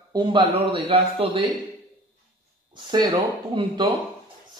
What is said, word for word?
un valor de gasto de cero punto